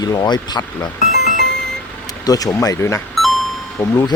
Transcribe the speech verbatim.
ร้อยพัดเหรอตัวโฉมใหม่ด้วยนะผมรู้